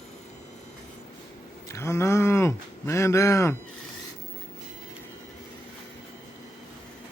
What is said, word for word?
Oh no, man down.